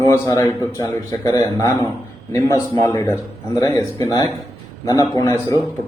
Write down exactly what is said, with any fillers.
ಮೂವತ್ತು ಸಾವಿರ YouTube channel ವೀಕ್ಷಕರೇ, ನಾನು ನಿಮ್ಮ ಸ್ಮಾಲ್ ಲೀಡರ್ ಅಂದರೆ ಎಸ್ ಪಿ ನಾಯಕ್. ನನ್ನ ಪೂರ್ಣ ಹೆಸರು